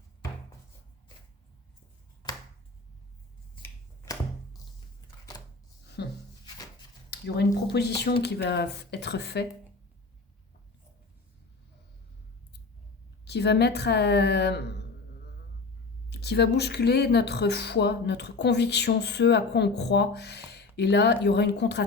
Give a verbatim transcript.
Il y aura une proposition qui va être faite, qui va mettre à, qui va bousculer notre foi, notre conviction, ce à quoi on croit. Et là, il y aura une contre-attaque.